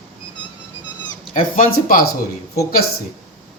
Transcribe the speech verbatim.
F one से पास हो रही है, फोकस से।